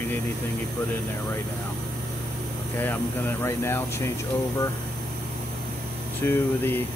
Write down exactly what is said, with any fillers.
anything you put in there right now. Okay, I'm gonna right now change over to the